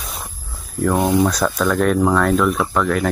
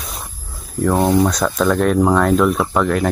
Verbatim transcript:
Yung masak talaga yun mga idol kapag ay